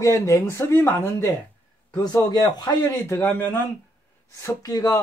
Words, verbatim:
냉습이 많은데 그 속에 화열이 들어가면은 습기가